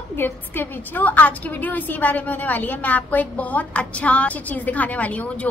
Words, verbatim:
Gifts के पीछे। तो आज की वीडियो इसी बारे में होने वाली है। मैं आपको एक बहुत अच्छा अच्छी चीज दिखाने वाली हूँ जो